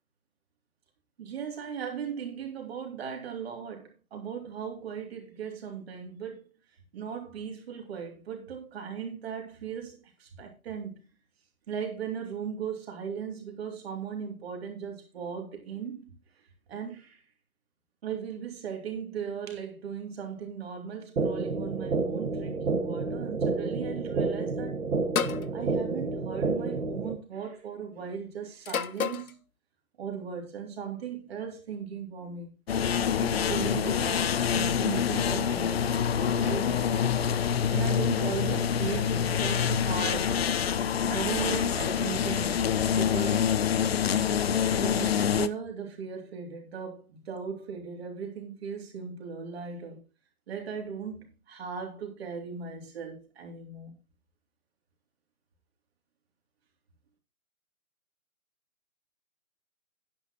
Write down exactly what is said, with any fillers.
Yes, I have been thinking about that a lot, about how quiet it gets sometimes, but not peaceful quiet, but the kind that feels expectant. Like when a room goes silence because someone important just walked in, and I will be sitting there like doing something normal, scrolling on my phone, drinking water, and suddenly I'll realize that I haven't heard my own thought for a while, just silence or words and something else thinking for me. Feeling detached, nothing urgent, just existing. And I don't always feel this from heart. I don't think anything because when it's there, the fear faded, the doubt faded, everything feels simpler, lighter. Like I don't have to carry myself anymore.